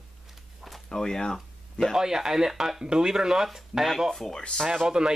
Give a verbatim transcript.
Oh yeah. Yeah. Oh yeah, and uh, believe it or not, Night I have all, Force. I have all the Night